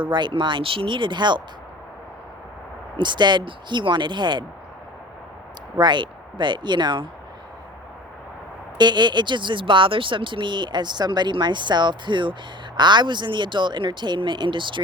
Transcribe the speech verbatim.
her right mind. She needed help. Instead, he wanted head. Right. But, you know, it, it, it just is bothersome to me as somebody myself who, I was in the adult entertainment industry.